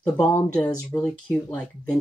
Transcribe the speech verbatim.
The balm does really cute, like vintage